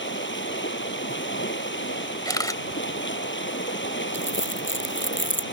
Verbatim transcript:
(no speech)